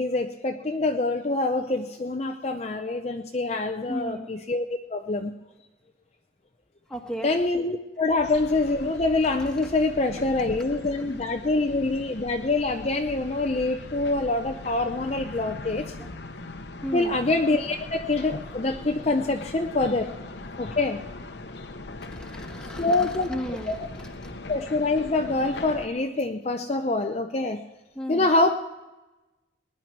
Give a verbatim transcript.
He's expecting the girl to have a kid soon after marriage and she has a Hmm. P C O D problem. Okay. Then you- what happens is, you know, they will unnecessarily pressurize and that will really, that will again, you know, lead to a lot of hormonal blockage. Will Hmm. again delay the kid, the kid conception further. Okay. So Hmm. just pressurize the girl for anything, first of all, okay. You know Hmm. how